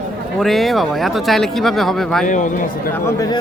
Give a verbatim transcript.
ওরে বাবা, এত চাইলে কিভাবে হবে ভাই?